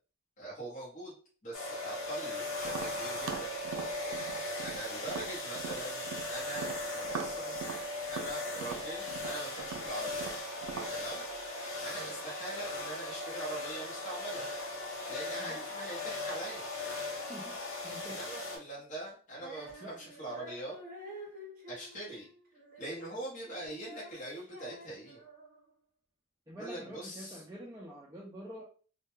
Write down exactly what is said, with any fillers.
هو موجود بس أقل بكتير جدا. أنا لدرجة مثلا أنا أنا راجل أنا ما بفهمش في العربيات، تمام؟ أنا استحالة إن أنا أشتري عربية مستعملة لأن عارف إن هيضحك عليا. إنما في فنلندا أنا ما بفهمش في العربيات أشتري، لأن هو بيبقى قايل لك العيوب بتاعتها إيه. يقول بالك لك برضه بص. كده غير ان العربيات بره